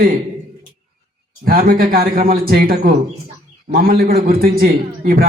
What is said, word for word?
ధార్మిక కార్యక్రమాలు చేయుటకు మమ్మల్ని కూడా గుర్తించి ఈ